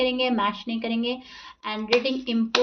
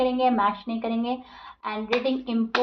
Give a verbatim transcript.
करेंगे, मैच नहीं करेंगे। And reading import